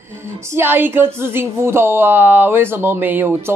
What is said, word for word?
下一个资金斧头啊，为什么没有中？